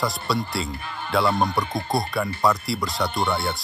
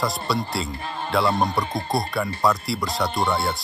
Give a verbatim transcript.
tas penting dalam memperkukuhkan Parti Bersatu Rakyat